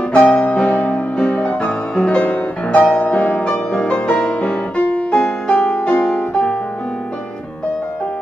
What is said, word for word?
(no speech)